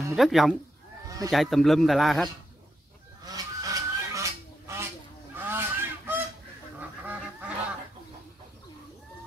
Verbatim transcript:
rất rộng, nó chạy tùm lum tà la hết.